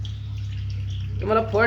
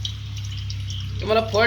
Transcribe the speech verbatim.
तुम्हाला फळ